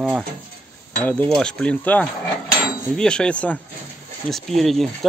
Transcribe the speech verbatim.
А, два шплинта вешается и спереди.